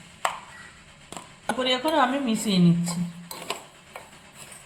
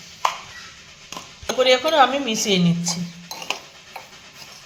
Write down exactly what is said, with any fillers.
করে এখন আমি মিশিয়ে নিচ্ছি।